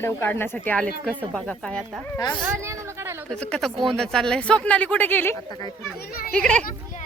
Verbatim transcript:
Dove काढण्यासाठी आलेत. कसं बघा काय आता त्याचं कसं गोंधळ चाललंय. स्वप्नाली कुठे गेली इकडे